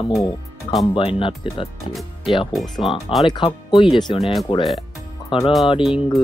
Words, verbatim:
もう完売になってたっていうエアフォースワン。あれかっこいいですよね、これ。カラーリング